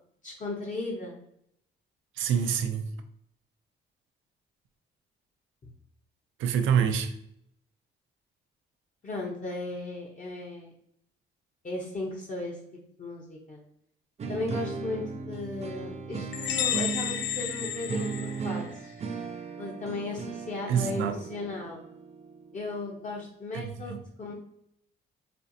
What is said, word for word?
descontraída. Sim, sim, perfeitamente. Pronto, é, é, é assim que sou esse tipo de música. Também gosto muito de. Isto acaba por ser um bocadinho por fases, também associado ao Exato. emocional. Eu gosto de metal, de como